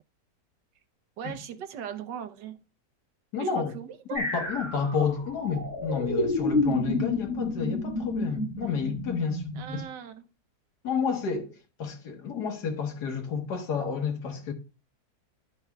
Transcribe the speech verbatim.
Ouais, je sais pas si on a le droit en vrai. Mais Non, je crois que non, oui, non? non, pas, non, par rapport au... Non, mais, non, mais euh, sur le plan légal, il n'y a pas de, y a pas de problème. Non, mais il peut, bien sûr. Bien sûr. Ah, Non, moi, c'est parce que, non, moi, c'est parce que je trouve pas ça honnête, parce que